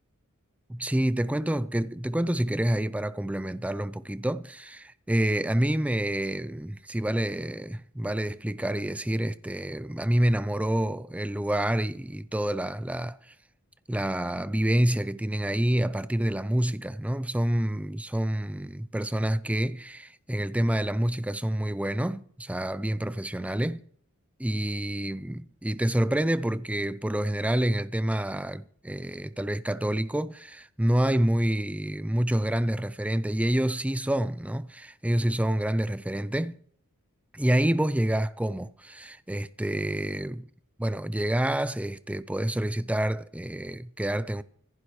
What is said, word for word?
Sí, te cuento, que, te cuento si querés ahí para complementarlo un poquito. Eh, a mí me, sí vale, vale de explicar y decir, este, a mí me enamoró el lugar y, y toda la, la, la vivencia que tienen ahí a partir de la música, ¿no? Son, son personas que en el tema de la música son muy buenos, o sea, bien profesionales. Y, y te sorprende porque por lo general en el tema eh, tal vez católico no hay muy, muchos grandes referentes y ellos sí son, ¿no? Ellos sí son grandes referentes. Y ahí vos llegás como, este, bueno, llegás, este, podés solicitar eh, quedarte en